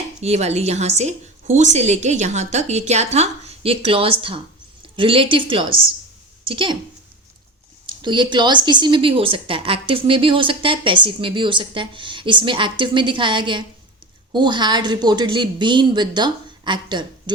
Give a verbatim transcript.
ये वाली यहाँ से हु से लेके यहाँ तक ये क्या था, ये क्लॉज था, रिलेटिव क्लॉज, ठीक है। तो ये क्लॉज किसी में भी हो सकता है, एक्टिव में भी हो सकता है, पैसिव में भी हो सकता है। इसमें एक्टिव में दिखाया गया है, who had reportedly been with the actor,